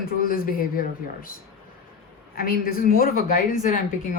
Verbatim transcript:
control this behavior of yours. I mean, this is more of a guidance that I'm picking